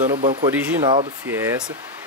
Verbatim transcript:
usando o banco original do Fiesta.